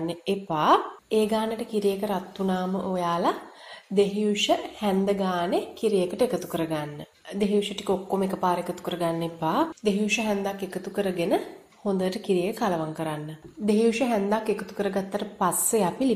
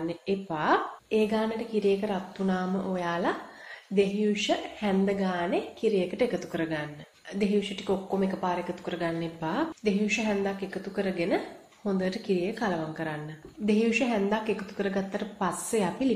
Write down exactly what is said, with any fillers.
එපා. ඒ ගානට කිරි එක රත් වුණාම ඔයාලා දෙහියුෂ හැන්ද ගානේ කිරි එකට එකතු කරගන්න. දෙහියුෂ ටික ඔක්කොම එකපාර එකතු කරගන්න එපා. දෙහියුෂ හැන්දක් එකතු කරගෙන හොඳට කිරි එක කලවම් කරන්න. දෙහියුෂ හැන්දක් එකතු කරගත්තට පස්සේ අපි